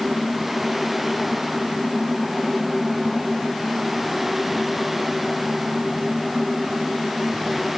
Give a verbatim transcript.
(no speech)